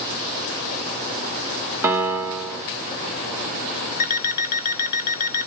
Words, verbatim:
(no speech)